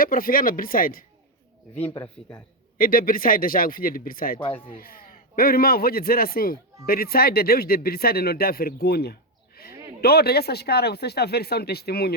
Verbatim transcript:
É para ficar na Brisside? Vim para ficar. É da Brisside já, filha de Brisside? Quase isso. Meu irmão, vou te dizer assim, Brisside, Deus de Brisside não dá vergonha. Todas essas caras, você está a ver, são testemunhos.